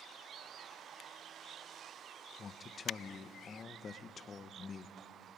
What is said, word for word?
I want to tell you all that he told me.